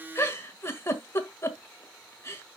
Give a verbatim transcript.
(no speech)